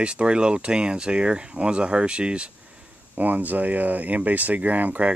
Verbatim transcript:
These three little tins here, one's a Hershey's, one's a uh, N B C graham cracker.